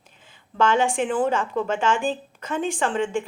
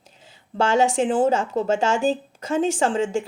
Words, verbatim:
बालासिनोर आपको बता दें खनिज समृद्ध